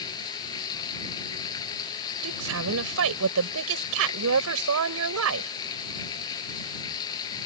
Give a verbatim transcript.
Dick's having a fight with the biggest cat you ever saw in your life.